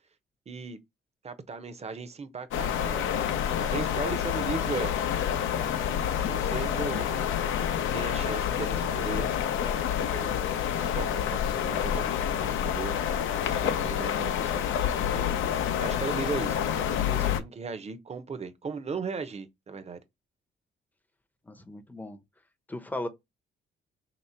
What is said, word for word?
e captar a mensagem e se impactar. A principal lição do livro é sempre tem a chance de descobrir. Acho que é o livro aí. Tem que reagir com o poder. Como não reagir, na verdade. Nossa, muito bom. Tu fala